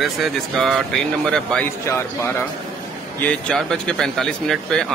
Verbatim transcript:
है जिसका train number है बाईस चार बारह। ये चार बज के पैंतालीस मिनट पे